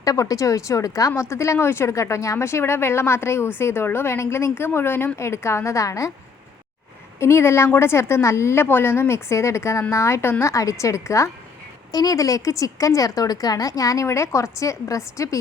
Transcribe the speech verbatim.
മുട്ട പൊട്ടിച്ച് ഒഴിച്ചു കൊടുക്കുക. മൊത്തത്തിൽ അങ്ങ് ഒഴിച്ചു കൊടുക്കുക കേട്ടോ. ഞാൻ പക്ഷേ ഇവിടെ വെള്ളം മാത്രമേ യൂസ് ചെയ്തുള്ളൂ. വേണമെങ്കിൽ നിങ്ങൾക്ക് മുഴുവനും എടുക്കാവുന്നതാണ്. ഇനി ഇതെല്ലാം കൂടെ ചേർത്ത് നല്ല പോലെ ഒന്ന് മിക്സ് ചെയ്തെടുക്കുക, നന്നായിട്ടൊന്ന് അടിച്ചെടുക്കുക. ഇനി ഇതിലേക്ക് ചിക്കൻ ചേർത്ത് കൊടുക്കുകയാണ്. ഞാനിവിടെ കുറച്ച് ബ്രസ്റ്റ്